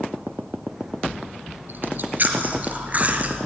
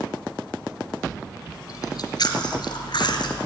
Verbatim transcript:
(no speech)